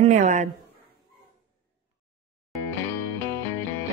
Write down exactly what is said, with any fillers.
धन्यवाद।